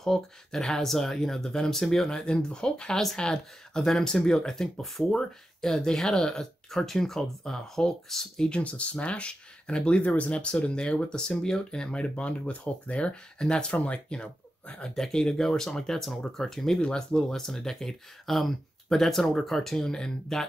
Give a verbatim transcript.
Hulk that has, uh, you know, the Venom symbiote. And, I, and Hulk has had a Venom symbiote, I think, before. Uh, they had a, a cartoon called uh, Hulk Agents of Smash. And I believe there was an episode in there with the symbiote, and it might have bonded with Hulk there. And that's from, like, you know, a decade ago or something like that. It's an older cartoon, maybe less, little less than a decade. Um, but that's an older cartoon, and that